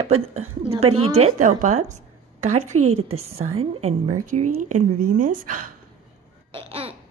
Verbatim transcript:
But Love but he did though, Bubs. God created the sun and Mercury and Venus.